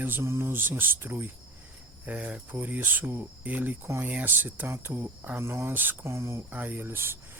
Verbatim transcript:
mesmo nos instrui. É, por isso ele conhece tanto a nós como a eles.